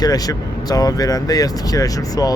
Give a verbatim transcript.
fikirləşib cavab verəndə yazdı fikirləşim, sual